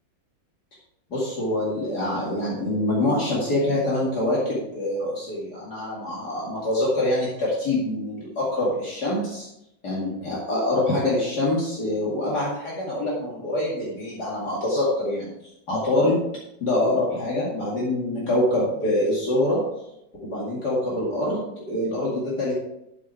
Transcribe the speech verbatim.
بُص، هو ال ع يعني المجموعة الشمسية فيها تمن كواكب آه، رئيسية، أنا على ما ما أتذكّر يعني الترتيب من الأقرب للشمس، يعني أ أقرب حاجة للشمس آه، وأبعد حاجة أنا هاقول لك من القريب للبعيد على ما أتذكّر يعني، عطارد ده أقرب حاجة، بعدين كوكب آه، الزهرة، وبعدين كوكب الأرض، الأرض ده تالت